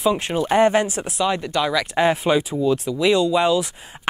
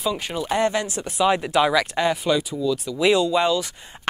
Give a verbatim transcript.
functional air vents at the side that direct airflow towards the wheel wells,